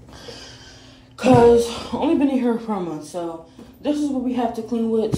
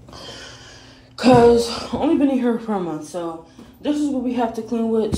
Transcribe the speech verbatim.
Cause only been in here for a month, so this is what we have to clean with.